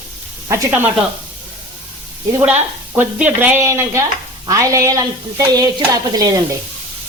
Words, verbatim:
పచ్చి టమాటో ఇది కూడా కొద్దిగా డ్రై అయినాక ఆయిల్ వేయాలంటే వేయచ్చు, లేకపోతే లేదండి.